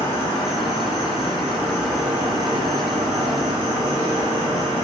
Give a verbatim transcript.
(no speech)